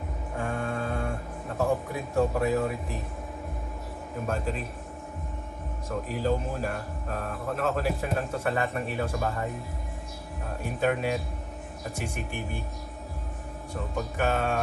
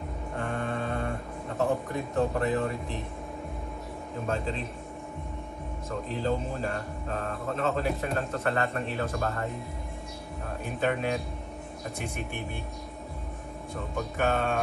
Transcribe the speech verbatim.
uh, naka-off grid to, priority yung battery. So ilaw muna, uh, naka-connection lang to sa lahat ng ilaw sa bahay, uh, internet at C C T V. So pagka